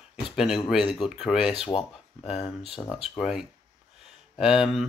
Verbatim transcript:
it's been a really good career swap, um, so that's great. Um,